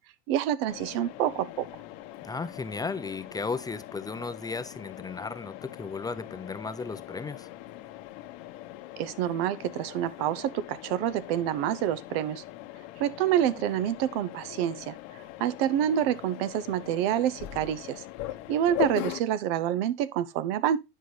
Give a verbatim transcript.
y haz la transición poco a poco. Ah, genial. ¿Y qué hago si después de unos días sin entrenar noto que vuelvo a depender más de los premios? Es normal que tras una pausa tu cachorro dependa más de los premios. Retoma el entrenamiento con paciencia, alternando recompensas materiales y caricias, y vuelve a reducirlas gradualmente conforme van.